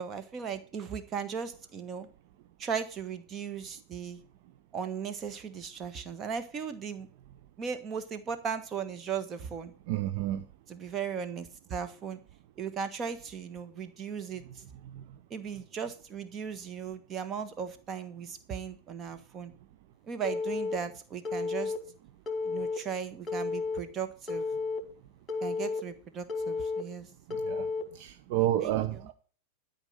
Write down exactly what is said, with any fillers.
So I feel like if we can just, you know, try to reduce the unnecessary distractions, and I feel the ma- most important one is just the phone. Mm-hmm. To be very honest, it's our phone. If we can try to, you know, reduce it, maybe just reduce, you know, the amount of time we spend on our phone. Maybe by doing that, we can just, you know, try. We can be productive. We can get to be productive. So yes, Yeah. Well, thank um, you.